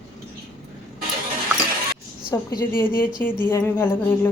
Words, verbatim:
সব কিছু দিয়ে দিয়েছি, দিয়ে আমি ভালো করে এগুলো